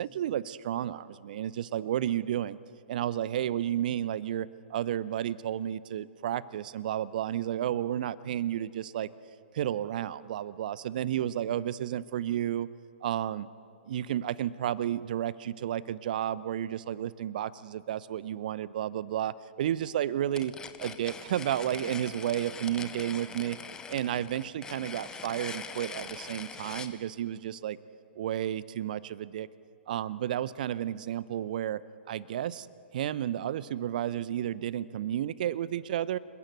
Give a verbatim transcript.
essentially like strong arms me, and it's just like, what are you doing? And I was like, hey, what do you mean? Like, your other buddy told me to practice and blah blah blah. And he's like, oh, well, we're not paying you to just like piddle around, blah blah blah. So then he was like, oh, this isn't for you. Um, you can, I can probably direct you to like a job where you're just like lifting boxes if that's what you wanted, blah blah blah. But he was just like really a dick about like in his way of communicating with me. And I eventually kind of got fired and quit at the same time because he was just like way too much of a dick. Um, but that was kind of an example where I guess him and the other supervisors either didn't communicate with each other